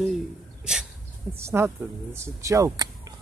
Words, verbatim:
It's nothing, it's a joke.